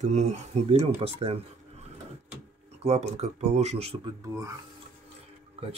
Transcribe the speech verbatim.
мы уберем, поставим клапан как положено, чтобы это было качественно.